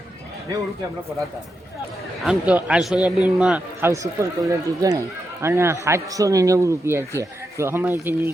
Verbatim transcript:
નેવું રૂપિયા લોકો રાતા. આમ તો આ સોયાબીનમાં હાવ સુપર ક્વોલિટી ગણાય અને સાતસો ને નેવું રૂપિયા છે. તો અમારી